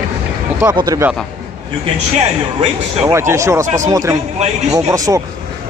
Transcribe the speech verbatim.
Вот так вот, ребята. Давайте еще раз посмотрим его бросок